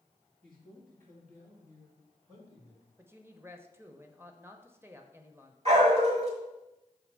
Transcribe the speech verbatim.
He's going to come down here hunting it. But you need rest too, and ought not to stay up any longer.